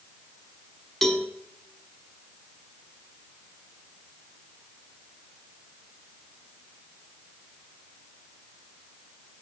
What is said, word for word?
(no speech)